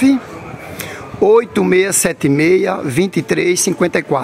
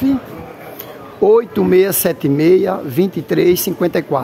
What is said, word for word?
oito seis sete seis, dois três cinco quatro.